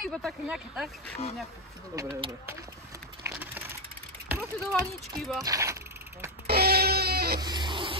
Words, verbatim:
Bo takie nejaké tak? Dobre, dobre. Prosím do vaničky iba.